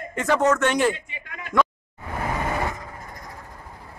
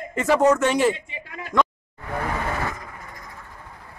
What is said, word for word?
इसे वोट देंगे।